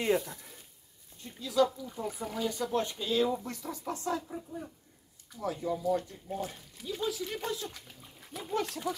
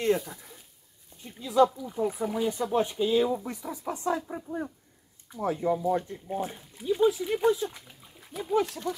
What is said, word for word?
этот, чуть не запутался, моя собачка. Я его быстро спасать приплыл. Моя мальчик, мой. Не бойся, не бойся. Не бойся,